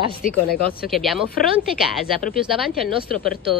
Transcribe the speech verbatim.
Classico negozio che abbiamo fronte casa, proprio davanti al nostro portone.